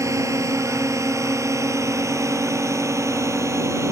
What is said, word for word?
(no speech)